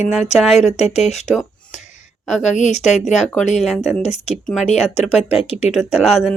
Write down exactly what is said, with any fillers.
ಇನ್ನು ಚೆನ್ನಾಗಿರುತ್ತೆ ಟೇಸ್ಟು. ಹಾಗಾಗಿ ಇಷ್ಟ ಇದ್ರೆ ಹಾಕೊಳ್ಳಿ, ಇಲ್ಲ ಅಂತಂದರೆ ಸ್ಕಿಪ್ ಮಾಡಿ. ಹತ್ತು ರೂಪಾಯಿ ಪ್ಯಾಕೆಟ್ ಇರುತ್ತಲ್ಲ ಅದನ್ನು